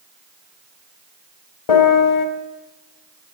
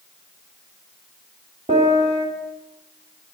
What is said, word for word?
(no speech)